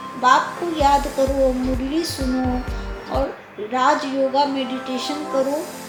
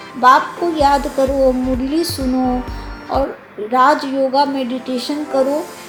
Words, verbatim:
बाप को याद करो, मुरली सुनो और राज योगा मेडिटेशन करो